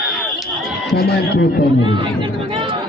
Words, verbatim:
Pemain Kuota Murid.